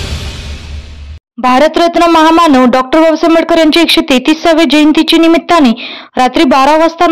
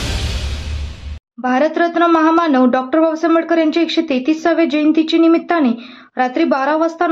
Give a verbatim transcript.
भारतरत्न महामानव डॉक्टर बाबासाहेब आंबेडकर यांच्या एकशे तेहतीसाव्या जयंतीच्या निमित्ताने रात्री बारा वाजता